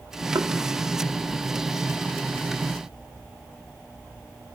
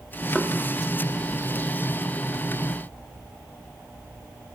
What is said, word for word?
(no speech)